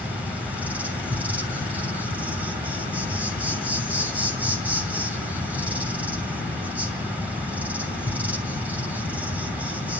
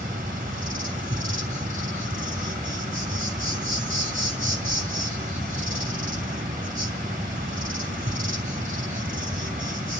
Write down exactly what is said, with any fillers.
(no speech)